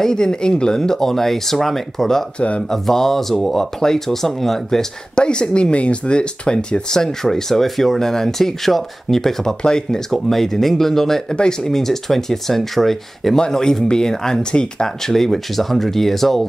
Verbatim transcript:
Made in England on a ceramic product, um, a vase or a plate or something like this, basically means that it's twentieth century. So if you're in an antique shop and you pick up a plate and it's got Made in England on it, it basically means it's twentieth century. It might not even be in antique actually, which is one hundred years old.